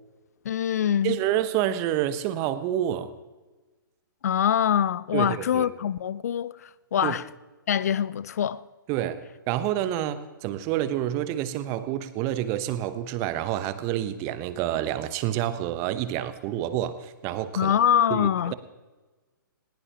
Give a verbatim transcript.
其嗯，实算是杏鲍菇。哦，哇，对对对猪肉炒蘑菇，哇，对感觉很不错。对。然后的呢，怎么说呢？就是说这个杏鲍菇除了这个杏鲍菇之外，然后还搁了一点那个两个青椒和一点胡萝卜，然后可能。嗯，觉得。哦，